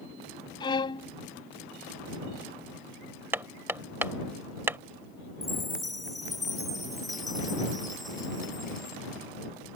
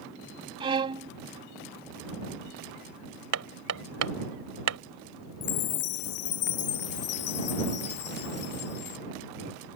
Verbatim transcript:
(no speech)